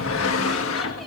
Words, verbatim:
(no speech)